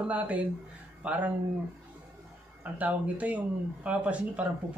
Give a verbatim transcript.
natin, parang ang tawag nito yung papapansin nyo parang pupunta